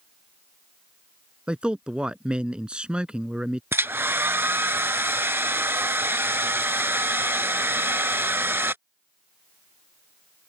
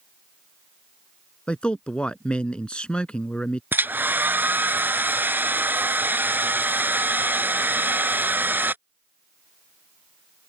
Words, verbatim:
They thought the white men in smoking were emitting.